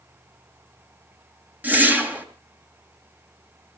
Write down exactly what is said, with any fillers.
(no speech)